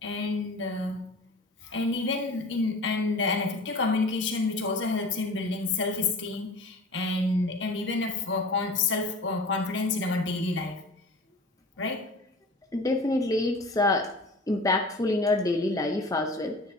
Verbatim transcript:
and uh, and even in and an effective communication which also helps in building self-esteem and and even if uh, con- self uh, confidence in our daily life, right? Definitely, it's uh, impactful in our daily life as well.